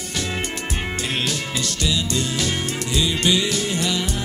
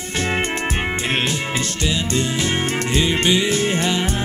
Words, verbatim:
You left me standing here behind.